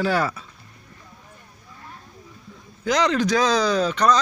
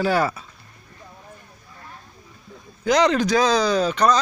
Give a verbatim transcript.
यार इट कला